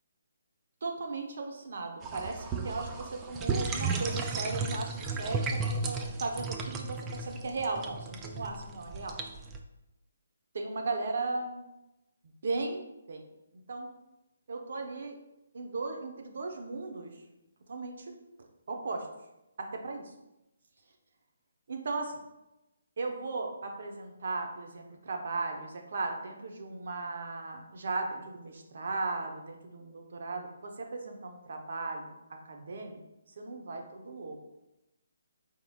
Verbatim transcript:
Totalmente alucinado, parece que tem hora que você tá vendo alguma coisa séria, você acha que é sério, quando ele tá fazendo vídeo você percebe que é real. Não, você não acha, não, é real. Tem uma galera bem, bem. Então, eu tô ali em dois, entre dois mundos totalmente opostos, até para isso. Então, assim, eu vou apresentar, por exemplo, trabalhos, é claro, dentro de uma, já dentro do mestrado, dentro de um doutorado, você apresentar um trabalho acadêmico, você não vai todo louco.